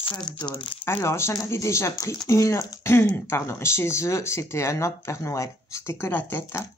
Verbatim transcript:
ça donne. Alors, j'en avais déjà pris une, pardon, chez eux, c'était un autre Père Noël. C'était que la tête. Hein.